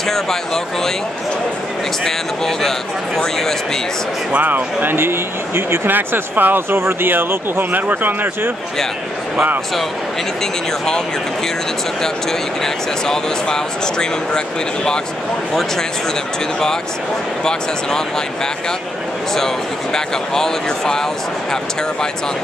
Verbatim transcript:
Terabyte locally, expandable to four U S Bs. Wow, and you, you, you can access files over the uh, local home network on there too? Yeah. Wow. So anything in your home, your computer that's hooked up to it, you can access all those files, stream them directly to the box, or transfer them to the box. The box has an online backup, so you can back up all of your files, have terabytes on